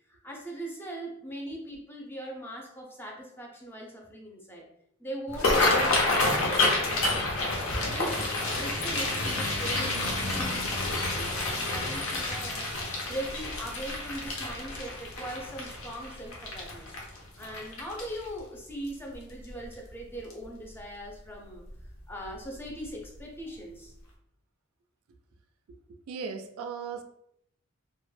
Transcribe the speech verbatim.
As a result, many people wear mask of satisfaction while suffering inside. They won't breaking away from this mindset requires some strong self-awareness. And how do you see some individuals separate their own desires from uh, society's expectations? Yes, uh,